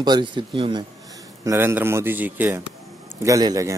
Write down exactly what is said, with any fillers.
परिस्थितियों में नरेंद्र मोदी जी के गले लगे।